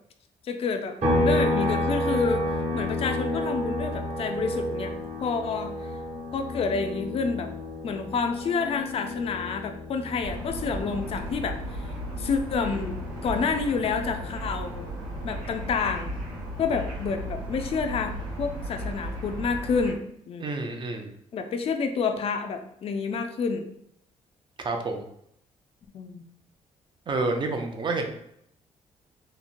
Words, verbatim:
จะเกิดแบบเรื่องแบบนี้เกิดขึ้นคือเหมือนประชาชนก็ทำบุญด้วยแบบใจบริสุทธิ์เนี่ยพอพอเกิดอะไรอย่างนี้ขึ้นแบบเหมือนความเชื่อทางศาสนาแบบคนไทยอ่ะก็เสื่อมลงจากที่แบบเสื่อมก่อนหน้านี้อยู่แล้วจากข่าวแบบต่างๆก็แบบเบิดแบบไม่เชื่อทางพวกศาสนาพุทธมากขึ้นอืมอืมแบบไปเชื่อในตัวพระแบบอย่างนี้มากขึ้นครับผมเออนี่ผมผมก็เห็น